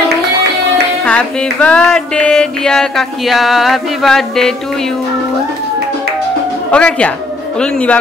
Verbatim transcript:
Happy birthday dear Kakia. Happy birthday to you. Okay, Kakia.